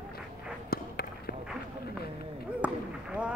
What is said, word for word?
와.